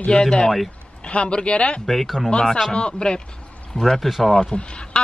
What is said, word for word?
jede hamburgere, hamburgere on samo vrep. Vrep i salatu.